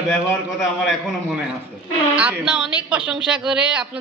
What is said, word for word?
ব্যবহার কথা আমার এখনো মনে আছে। আপনি অনেক প্রশংসা করে আপনার